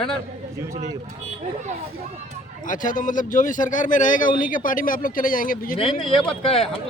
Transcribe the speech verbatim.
अच्छा, तो मतलब जो भी सरकार में रहेगा उन्हीं के पार्टी में आप लोग चले जाएंगे? बीजेपी? नहीं, ये बात क्या है,